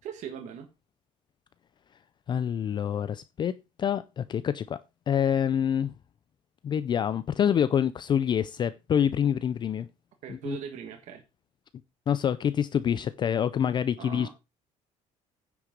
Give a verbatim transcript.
Sì, sì, va bene. Allora, aspetta. Ok, eccoci qua. Ehm, vediamo. Partiamo subito con, sugli esse, proprio i primi, primi, primi. Ok, tu dei primi, ok. Non so, chi ti stupisce a te, o che magari chi dici... Ah,